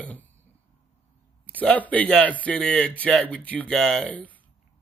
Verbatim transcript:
So I think I sit here and chat with you guys.